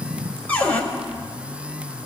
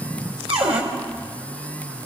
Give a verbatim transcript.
(no speech)